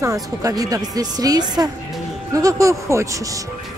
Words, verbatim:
Не знаю, сколько видов здесь риса. Ну, какой хочешь.